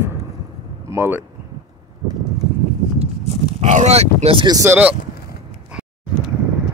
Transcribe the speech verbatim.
mullet. All right, let's get set up.